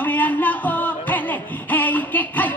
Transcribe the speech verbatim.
Hey,